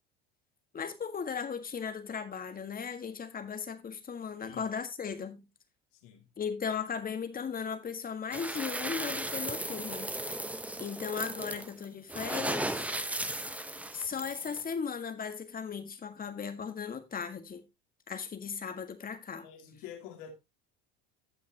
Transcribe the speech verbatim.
Mas por conta da rotina do trabalho, né? A gente acaba se acostumando a acordar Uhum, cedo. sim. Então, eu acabei me tornando uma pessoa mais diurna do que noturna. Então, agora que eu tô de férias, só essa semana, basicamente, que eu acabei acordando tarde. Acho que de sábado pra cá. Mas o que é acordar?